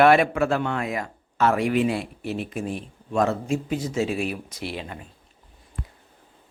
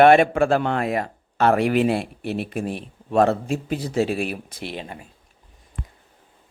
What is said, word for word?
ഉപകാരപ്രദമായ അറിവിനെ എനിക്ക് നീ വർദ്ധിപ്പിച്ചു തരികയും ചെയ്യണമേ.